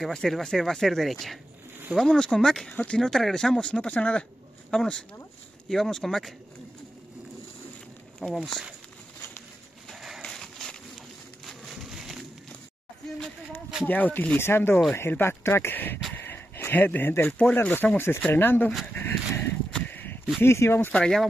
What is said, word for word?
Que va a ser, va a ser, va a ser derecha. Pues vámonos con Mac, si no te regresamos, no pasa nada. Vámonos. Y vamos con Mac. Vamos, vamos. Ya utilizando el backtrack del Polar, lo estamos estrenando. Y sí, sí, vamos para allá. Vamos.